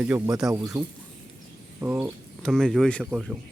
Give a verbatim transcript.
જો બતાવું છું તો તમે જોઈ શકો છો।